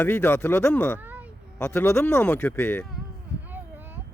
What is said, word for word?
Maviydi, hatırladın mı? Hayır. Hatırladın mı ama köpeği?